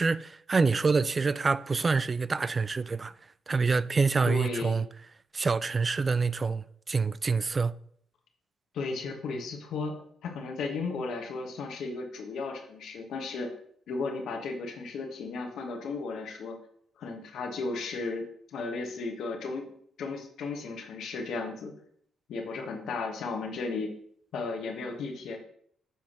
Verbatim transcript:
其实按你说的，其实它不算是一个大城市，对吧？它比较偏向于一对种小城市的那种景景色。对，其实布里斯托它可能在英国来说算是一个主要城市，但是如果你把这个城市的体量放到中国来说，可能它就是呃类似于一个中中中型城市这样子，也不是很大，像我们这里呃也没有地铁，